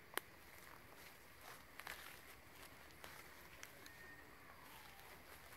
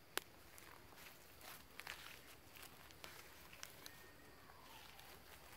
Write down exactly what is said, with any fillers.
(no speech)